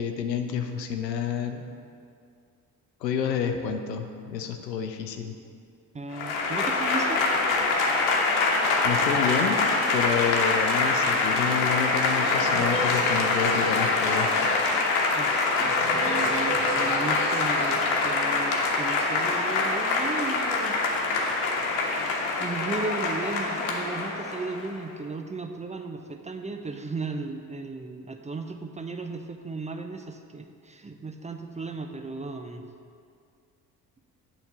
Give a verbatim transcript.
que tenían que fusionar códigos de descuento. Eso estuvo difícil. Mm, ¿Cómo te fue eso? No sé bien, pero no sé, yo tengo que ver con muchos semanas que me puedo preparar todo. Que la última prueba no me fue tan bien, pero al, el, a todos nuestros compañeros les fue como mal en eso, así que no es tanto problema, pero um,